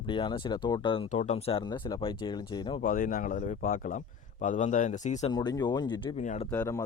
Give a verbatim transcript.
இப்படியான சில தோட்டம் தோட்டம் சார்ந்த சில பயிற்சிகளும் செய்யணும். இப்போ அதையும் நாங்கள் அதில் போய் பார்க்கலாம். இப்போ அது வந்து இந்த சீசன் முடிஞ்சு ஓஞ்சிட்டு பின்னி அடுத்த நேரம்